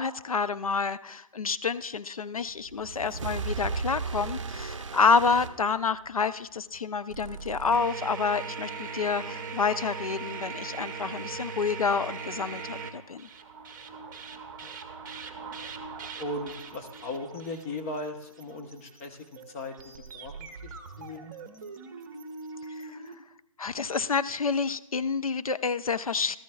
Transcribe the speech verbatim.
Jetzt gerade mal ein Stündchen für mich. Ich muss erst mal wieder klarkommen, aber danach greife ich das Thema wieder mit dir auf, aber ich möchte mit dir weiterreden, wenn ich einfach ein bisschen ruhiger und gesammelter wieder bin. Und was brauchen wir jeweils, um uns in stressigen Zeiten geborgen zu fühlen? Das ist natürlich individuell sehr verschieden.